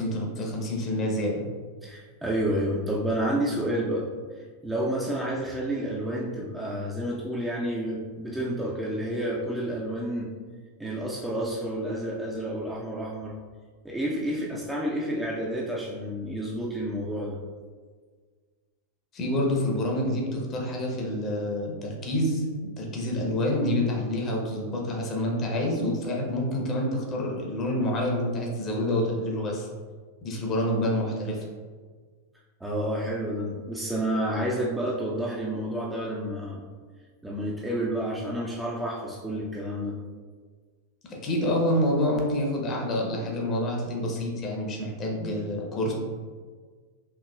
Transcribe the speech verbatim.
انت قلت خمسين في المية زيادة. ايوه ايوه، طب انا عندي سؤال بقى. لو مثلا عايز اخلي الالوان تبقى زي ما تقول يعني بتنطق كده، اللي هي كل الالوان، يعني الاصفر اصفر والازرق ازرق والاحمر احمر، ايه في ايه في استعمل ايه في الاعدادات عشان يظبط لي الموضوع ده؟ في برضه في البرامج دي بتختار حاجة في التركيز، تركيز الألوان دي بتعليها وتظبطها حسب ما أنت عايز، وممكن كمان تختار اللون المعين اللي أنت عايز تزوده أو تقلله بس. دي في البرامج بقى المحترفة. اه حلو ده، بس انا عايزك بقى توضح لي الموضوع ده لما لما نتقابل بقى، عشان انا مش هعرف احفظ كل الكلام ده. أكيد أه، هو الموضوع ممكن ياخد قعدة ولا حاجة، الموضوع هتلاقيه بسيط يعني، مش محتاج آه، كورس.